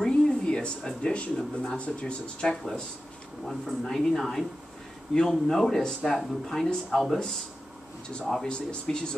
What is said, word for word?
previous edition of the Massachusetts checklist, the one from ninety-nine, you'll notice that Lupinus albus, which is obviously a species of